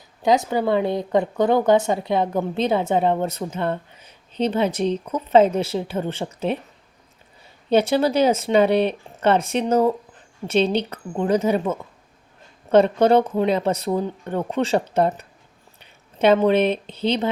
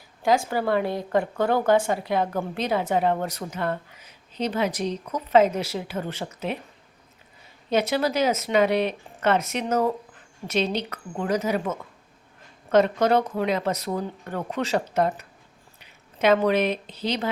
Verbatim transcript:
त्याचप्रमाणे कर्करोगासारख्या गंभीर आजारावर सुद्धा ही भाजी खूप फायदेशीर ठरू शकते. याच्यामध्ये असणारे कार्सिनोजेनिक गुणधर्म कर्करोग होण्यापासून रोखू शकतात. त्यामुळे ही भाजी